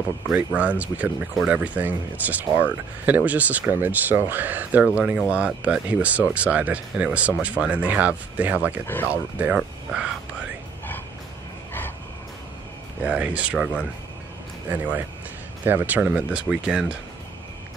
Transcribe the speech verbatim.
couple great runs. We couldn't record everything. It's just hard. And it was just a scrimmage, so they're learning a lot, but he was so excited and it was so much fun. And they have they have like a they are oh, buddy. Yeah, he's struggling. Anyway, they have a tournament this weekend